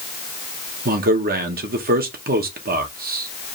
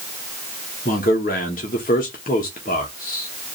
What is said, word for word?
Wonka ran to the first post box.